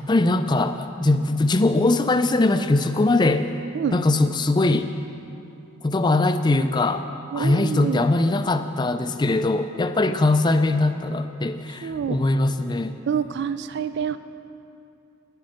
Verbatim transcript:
やっぱりなんか、でも僕自分大阪に住んでましたけど、そこまで、うん。なんかそ、すごい言葉荒いというか、う早い人ってあんまりいなかったですけれど、やっぱり関西弁だったなってん。うん。思いますね。うん、関西弁。